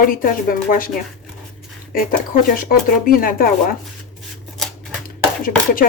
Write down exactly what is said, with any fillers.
Oli też bym właśnie tak chociaż odrobinę dała, żeby to ciasto